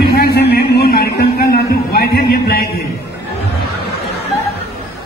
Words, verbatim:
में वो नारियल का लाडू व्हाइट है, ये ब्लैक है।